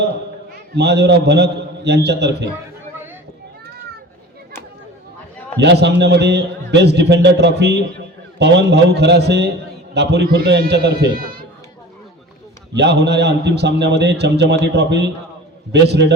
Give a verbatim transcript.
महादेवराव भनक यांच्यातर्फे या सामन्यामध्ये बेस्ट डिफेंडर ट्रॉफी पवन भाऊ खरासे दापोली खुर्द यांच्यातर्फे या होणाऱ्या अंतिम सामन्यामध्ये चमचमाती ट्रॉफी बेस्ट रेडर